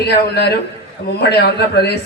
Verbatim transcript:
ఉన్నారు ఉమ్మడి ఆంధ్రప్రదేశ్